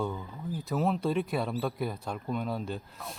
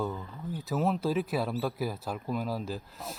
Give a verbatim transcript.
어, 이 정원도 이렇게 아름답게 잘 꾸며놨는데